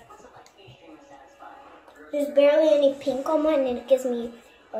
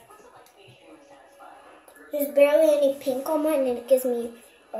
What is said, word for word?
There's barely any pink on mine, and it gives me a